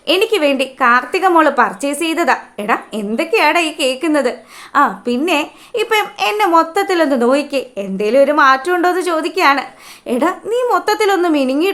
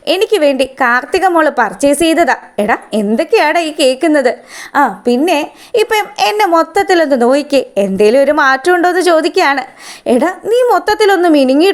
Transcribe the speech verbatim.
എനിക്ക് വേണ്ടി കാർത്തിക മോള് പർച്ചേസ് ചെയ്തതാ. എടാ എന്തൊക്കെയാടാ ഈ കേൾക്കുന്നത്? ആ പിന്നെ ഇപ്പം എന്നെ മൊത്തത്തിലൊന്ന് നോക്കിക്കേ, എന്തേലും ഒരു മാറ്റം ഉണ്ടോ എന്ന് ചോദിക്കുകയാണ്. എടാ നീ മൊത്തത്തിലൊന്ന് മിനിങ്ങി